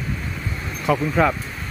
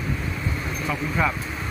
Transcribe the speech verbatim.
ขอบคุณครับ